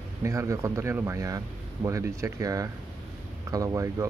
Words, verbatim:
Ini harga konternya lumayan, boleh dicek ya. Kalau Wigo